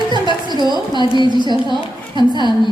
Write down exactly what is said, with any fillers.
큰 박수로 맞이해 주셔서 감사합니다.